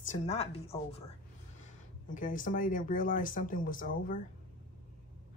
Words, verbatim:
to not be over. Okay, somebody didn't realize something was over.